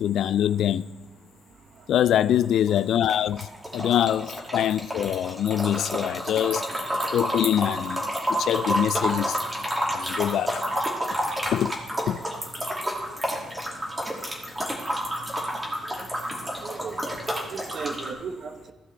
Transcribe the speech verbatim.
to download them. Just that these days I don't have I don't have time for movies, so I just open in and check the messages and go back.